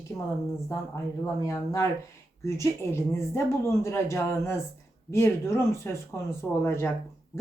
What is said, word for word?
çekim alanınızdan ayrılamayanlar, gücü elinizde bulunduracağınız bir durum söz konusu olacak.